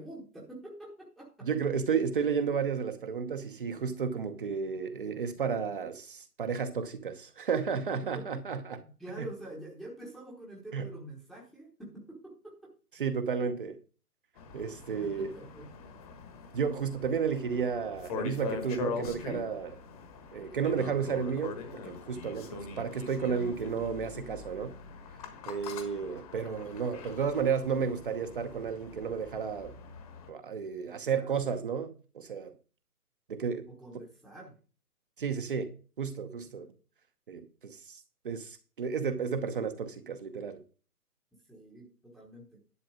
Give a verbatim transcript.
Yo creo, estoy, estoy leyendo varias de las preguntas y sí, justo como que eh, es para s- parejas tóxicas. Claro, o sea, ya, ya empezamos con el tema de los mensajes. Sí, totalmente. Este, yo justo también elegiría la misma que forty-five tú, ¿no? Que no Charles Street. dejara, eh, que no me dejara usar el mío, porque justo, ¿no? Pues, ¿para qué estoy con alguien que no me hace caso, ¿no? Eh, pero no, de todas maneras no me gustaría estar con alguien que no me dejara eh, hacer cosas, ¿no? O sea, de que, O conversar. sí, sí, sí, justo, justo. Eh, pues es, es de, es de personas tóxicas, literal. Sí, totalmente.